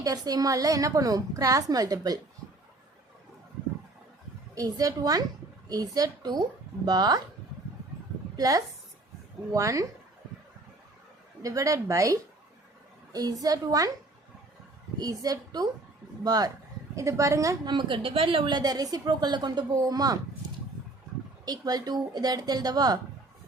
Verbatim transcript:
சேமால்ல என்ன பண்ணுவோம் cross multiple Z one Z two bar plus one divided by Z one Z two பார். இது பாருங்க நமக்கு டிவைட்ல உள்ளத ரெசிப்ரோக்கல்ல கொண்டு போவோமா ஈக்குவல் டு இத எடுத்து எழுதவா